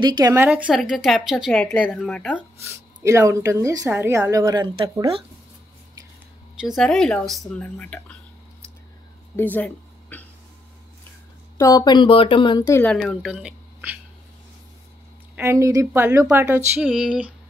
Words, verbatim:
ఇది కెమెరాకి సరిగ్గా క్యాప్చర్ చేయట్లేదు అనమాట. ఇలా ఉంటుంది శారీ ఆల్ ఓవర్ అంతా కూడా. చూసారా ఇలా వస్తుంది అనమాట డిజైన్. టాప్ అండ్ బాటమ్ అంతా ఇలానే ఉంటుంది. అండ్ ఇది పళ్ళు పాట వచ్చి